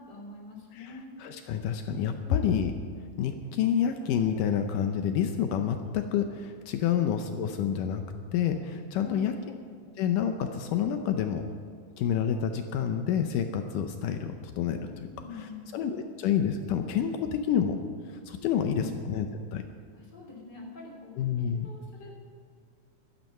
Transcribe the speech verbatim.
と思いますね。確かに確かに。やっぱり日勤夜勤みたいな感じでリズムが全く違うのを過ごすんじゃなくて、ちゃんと夜勤でなおかつその中でも決められた時間で生活をスタイルを整えるというか、うん、それめっちゃいいです。多分健康的にもそっちの方がいいですもんね、絶対。そうですね。やっぱりこう、運動する